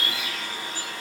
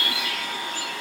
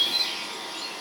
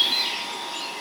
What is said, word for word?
(no speech)